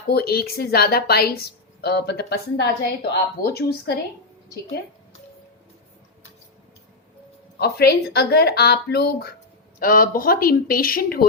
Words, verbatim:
आपको एक से ज्यादा पाइल्स मतलब पसंद आ जाए तो आप वो चूज करें, ठीक है। और फ्रेंड्स, अगर आप लोग बहुत इम्पेशेंट हो